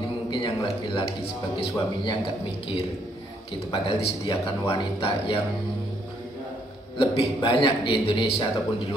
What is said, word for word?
Mungkin yang laki-laki sebagai suaminya nggak mikir gitu, padahal disediakan wanita yang lebih banyak di Indonesia ataupun di luar